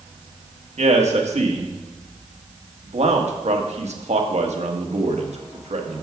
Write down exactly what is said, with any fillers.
Yes, I see. Blount brought a piece clockwise around the board and took the threatening